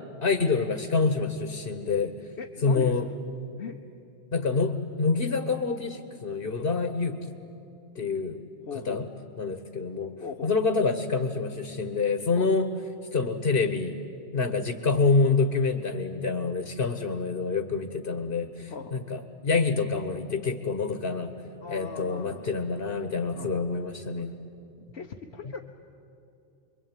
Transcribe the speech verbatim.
アイドルが鹿児島出身で、え、そ誰ですか？の、え、なんかの、乃木坂フォーティーシックスの与田祐希っていう方ほうほなんですけども、う。ほうほその方が鹿児島出身で、その人のテレビ、なんか実家訪問ドキュメンタリーみたいなので、鹿児島の映像をよく見てたので、う。はなんか、ヤギとかもいて結構のどかな、あ。えっと、ああ。街なんだな、みたいなのはすごいは思いましたね。で、それとにかく